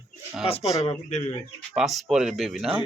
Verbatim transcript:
পাঁচ পরের বেবি ভাই, পাঁচ পরের বেবি না?